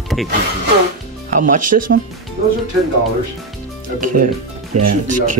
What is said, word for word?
tape review. How much this one? Those are ten dollars. Okay. Yeah, it's cute.